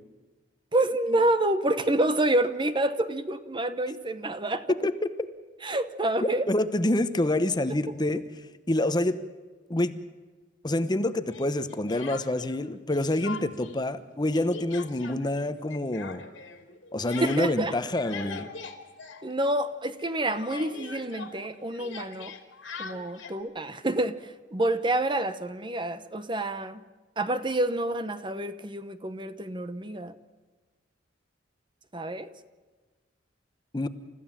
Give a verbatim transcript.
Pues nado, porque no soy hormiga, soy humano y sé nadar, ¿sabes? Pero te tienes que ahogar y salirte. Y la, o sea, ya, güey, o sea, entiendo que te puedes esconder más fácil, pero si alguien te topa, güey, ya no tienes ninguna como, o sea, ninguna ventaja, güey. No, es que mira, muy difícilmente un humano como tú ah, voltea a ver a las hormigas. O sea, aparte ellos no van a saber que yo me convierto en hormiga, ¿sabes? No,